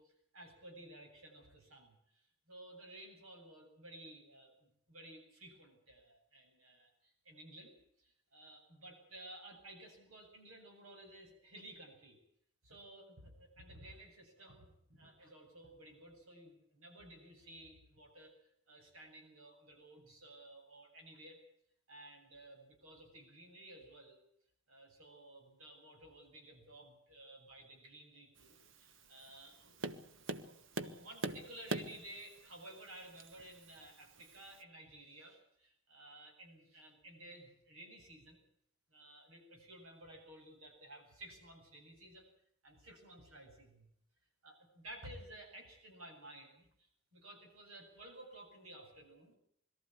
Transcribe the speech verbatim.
as per the direction of the sun. So the rainfall was very, uh, very frequent uh, in, uh, in England. Uh, but uh, I guess because England overall is a hilly country, so and the drainage system uh, is also very good. So you never did you see water uh, standing uh, on the roads uh, or anywhere, and uh, because of the greenery as well. Uh, so the water was being absorbed uh, by the greenery too. Uh, one particular rainy day, however, I remember in uh, Africa, in Nigeria, uh, in uh, in their rainy season. Uh, if you remember, I told you that they have six months rainy season and six months dry season. Uh, that is uh, etched in my mind because it was at twelve o'clock in the afternoon,